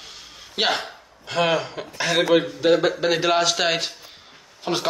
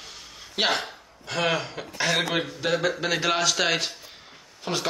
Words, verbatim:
Ja, uh, eigenlijk ben ik de laatste tijd van het